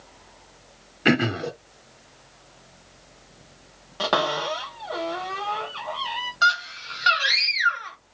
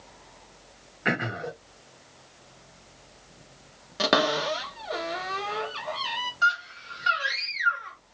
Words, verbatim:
(no speech)